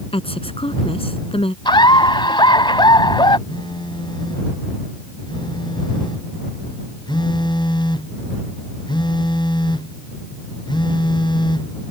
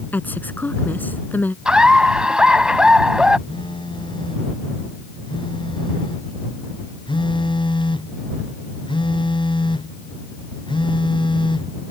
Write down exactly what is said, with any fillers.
At six o'clock, miss. The man...